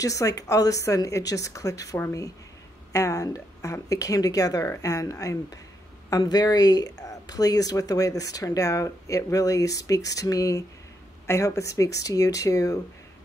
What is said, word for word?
just like all of a sudden it just clicked for me, and um, it came together, and I'm I'm very uh, pleased with the way this turned out. It really speaks to me. I hope it speaks to you too.